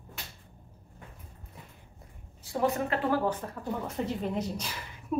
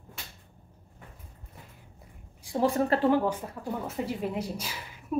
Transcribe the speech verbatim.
Estou mostrando que a turma gosta. A turma gosta de ver, né, gente?